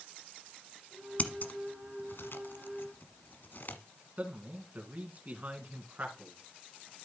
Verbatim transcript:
Suddenly, the reeds behind him crackled.